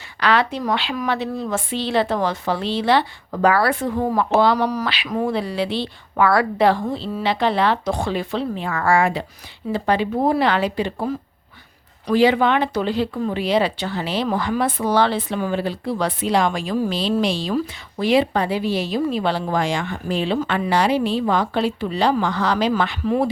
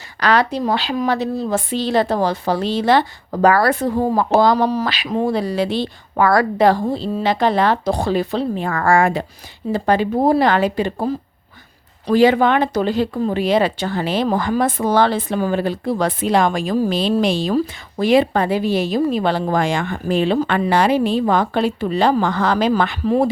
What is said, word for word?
آت محمد الوسيلة والفضيلة وبعثه مقاما محمودا الذي وعده إنك لا تخلف الميعاد. இந்த பரிபூர்ண அழைப்பிற்கும் உயர்வான தொழுகைக்கும் உரிய இரட்சகனே, முஹம்மது ஸல்லல்லாஹு அலைஹி வஸல்லம் அவர்களுக்கு வசீலாவையும் மேன்மையையும் உயர் பதவியையும் நீ வழங்குவாயாக. மேலும் அன்னாரை நீ வாக்களித்துள்ள மகாமே மஹ்மூத்